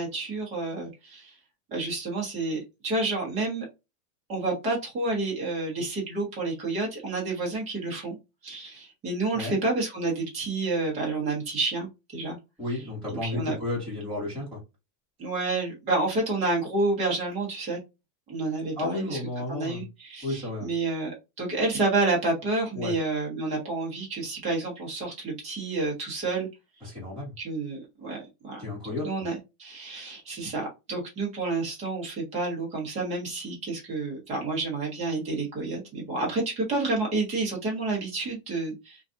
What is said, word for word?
nature, heu, bah, justement, c'est tu vois, genre, même on va pas trop aller, heu, laisser de l'eau pour les coyotes. On a des voisins qui le font, mais nous, on le fait Ouais. pas parce qu'on a des petits, heu, bah, on a un petit chien, déjà Oui, donc tu as et pas puis envie on que le a coyote, il vienne voir le chien, quoi? Ouais, l bah, en fait, on a un gros berger allemand, tu sais? On en avait Ah oui, parlé parce bon, que toi, tu en as normalement, heu, eu, oui, c'est vrai, ouais. mais heu, donc elle, ça va, elle a pas peur, Ouais. mais heu, mais on n'a pas envie que si, par exemple, on sorte le petit, heu, tout seul, Bah, ce qui est normal. que ouais, voilà, C'est un donc nous, coyote, on quoi. a c'est ça, donc nous, pour l'instant, on fait pas l'eau comme ça, même si qu'est-ce que enfin, moi, j'aimerais bien aider les coyotes, mais bon, après, tu peux pas vraiment aider, ils ont tellement l'habitude de